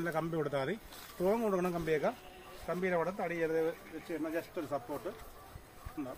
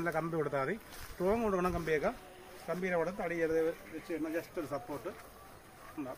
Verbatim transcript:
കമ്പി കൊടുത്താൽ മതി. സ്ട്രോങ് കൊടുക്കണം കമ്പിയൊക്കെ. കമ്പിയുടെ കൂടെ തടിയത് വെച്ച് കഴിഞ്ഞാൽ ജസ്റ്റ് ഒരു സപ്പോർട്ട് ഉണ്ടാവും.